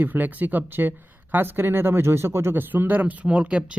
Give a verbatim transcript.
flexi cup છે, ખાસ કરીને તમે જોઈ શકો છો કે સુંદર સ્મોલ કેપ છે